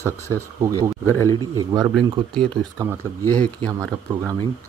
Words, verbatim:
Success हो गया। अगर एलईडी एक बार ब्लिंक होती है तो इसका मतलब ये है कि हमारा प्रोग्रामिंग